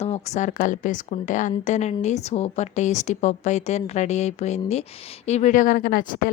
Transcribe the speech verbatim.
మొత్తం ఒకసారి కలిపేసుకుంటే అంతేనండి. సూపర్ టేస్టీ పప్పు అయితే రెడీ అయిపోయింది. ఈ వీడియో కనుక నచ్చితే